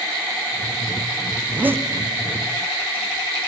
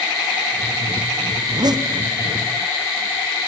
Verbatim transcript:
(no speech)